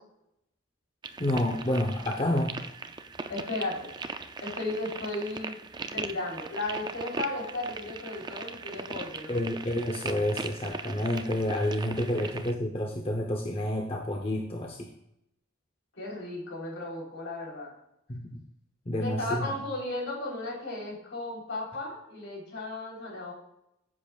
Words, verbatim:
No, bueno, acá no. Espérate, estoy, estoy delirando. La defensa de este servicio de tiene pollo. Eso es, exactamente. Hay gente que le echa que sí, trocitos de tocineta, pollito, así. Qué rico, me provocó, la verdad. Me estaba Demasiado. confundiendo con una que es con papa y le echan zanahoria.